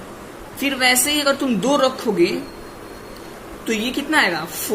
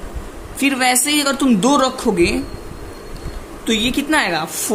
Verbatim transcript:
फिर वैसे ही अगर तुम दो रखोगे तो ये कितना आएगा,